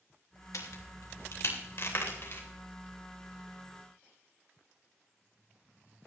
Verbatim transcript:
(no speech)